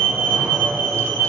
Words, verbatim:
(no speech)